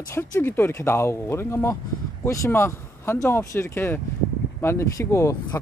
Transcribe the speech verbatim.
철쭉이 또 이렇게 나오고, 그러니까 뭐 꽃이 막 한정없이 이렇게 많이 피고